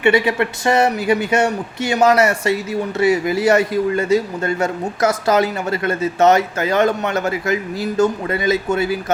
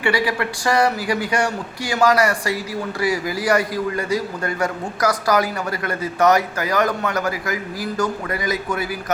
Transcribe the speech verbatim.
கிடைக்கப்பெற்ற மிக மிக முக்கியமான செய்தி ஒன்று வெளியாகியுள்ளது. முதல்வர் மு க ஸ்டாலின் அவர்களது தாய் தயாளம்மாள் அவர்கள் மீண்டும் உடல்நலை குறைவின்